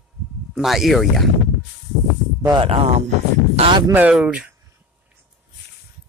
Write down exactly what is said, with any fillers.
my area. But um, I've mowed